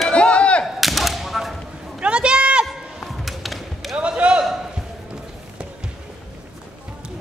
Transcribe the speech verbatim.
热马天。